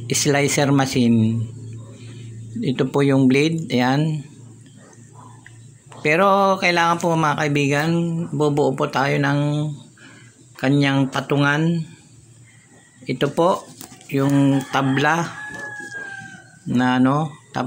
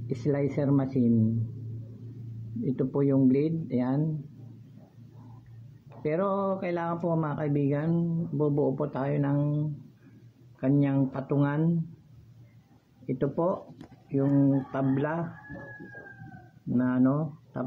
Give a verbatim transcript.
slicer machine. Ito po yung blade, ayan. Pero kailangan po mga kaibigan, bubuo po tayo ng kanyang patungan. Ito po yung tabla na ano,